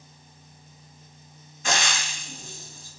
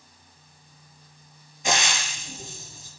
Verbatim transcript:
(no speech)